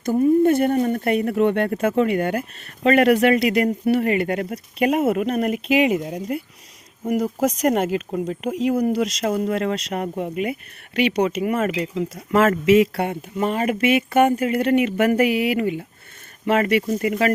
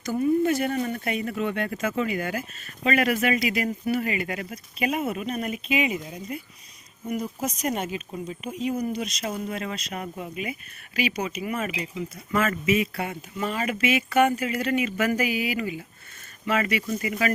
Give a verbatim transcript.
ತುಂಬ ಜನ ನನ್ನ ಕೈಯಿಂದ ಗ್ರೋ ಬ್ಯಾಗ್ ತಗೊಂಡಿದ್ದಾರೆ, ಒಳ್ಳೆ ರಿಸಲ್ಟ್ ಇದೆ ಅಂತಲೂ ಹೇಳಿದ್ದಾರೆ. ಬಟ್ ಕೆಲವರು ನನ್ನಲ್ಲಿ ಕೇಳಿದ್ದಾರೆ, ಅಂದರೆ ಒಂದು ಕ್ವಶನ್ ಆಗಿ ಇಟ್ಕೊಂಡ್ಬಿಟ್ಟು ಈ ಒಂದು ವರ್ಷ ಒಂದೂವರೆ ವರ್ಷ ಆಗುವಾಗಲೇ ರಿಪೋರ್ಟಿಂಗ್ ಮಾಡಬೇಕು ಅಂತ, ಮಾಡಬೇಕಾ ಅಂತ ಮಾಡಬೇಕಾ ಅಂತ ಹೇಳಿದರೆ ನೀರು ಬಂದ ಏನೂ ಇಲ್ಲ, ಮಾಡಬೇಕು ಅಂತೇನು